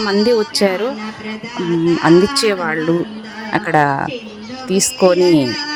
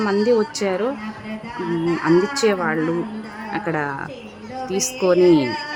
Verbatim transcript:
మంది వచ్చారు, అందించేవాళ్ళు అక్కడ తీసుకొని